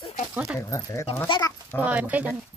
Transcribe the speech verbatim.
Ủa ta? Chết rồi. Rồi, một cái chân.